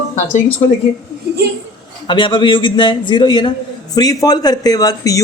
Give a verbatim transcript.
नाचेगी उसको लेके। अब यहाँ पर भी यू कितना है, जीरो ही है ना। फ्री फॉल करते वक्त यू